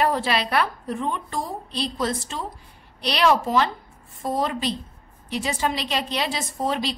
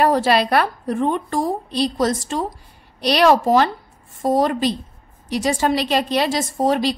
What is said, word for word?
क्या हो जाएगा, root two equals to A upon four B. ये जस्ट हमने क्या किया है, जस्ट फोर बी